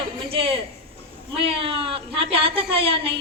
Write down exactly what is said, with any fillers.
म्हणजे मैं यहाँ पे आता था या नहीं